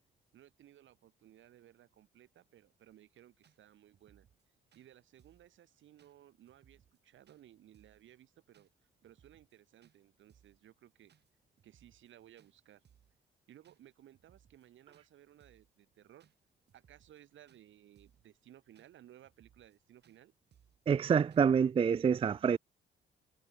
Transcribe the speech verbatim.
No he tenido la oportunidad de verla completa, pero, pero me dijeron que estaba muy buena. Y de la segunda, esa sí no, no había escuchado ni, ni la había visto, pero, pero suena interesante, entonces yo creo que, que sí, sí la voy a buscar. Y luego me comentabas que mañana vas a ver una de, de terror. ¿Acaso es la de Destino Final, la nueva película de Destino Final? Exactamente, es esa.